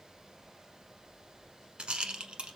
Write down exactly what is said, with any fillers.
(no speech)